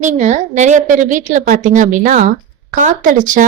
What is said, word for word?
நீங்க நிறைய பேர் வீட்டுல பாத்தீங்க அப்படின்னா காத்தடிச்சா